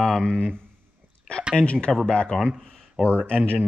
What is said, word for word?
um, engine cover back on, or engine